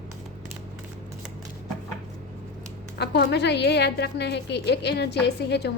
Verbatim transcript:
आपको हमेशा ये याद रखना है कि एक एनर्जी ऐसी है जो